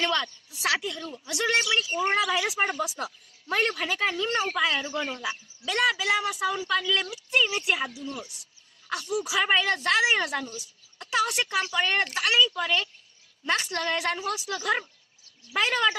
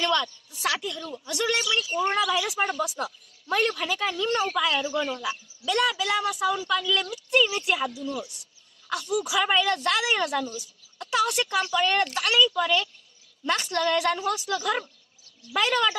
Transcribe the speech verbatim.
धन्यवाद साथीहरू, हजुरलाई पनि कोरोना भाइरसबाट बस्न मैले भनेका निम्न उपायहरू गर्नुहोला। बेला बेलामा साबुन पानीले मिच्ची मिच्ची हात धुनुहोस्। आफू घर बाहिर जाँदै नजानुहोस्। अत्यावश्यक काम परेर जानै परे मास्क लगाएर जानुहोस् र घर बाहिरबाट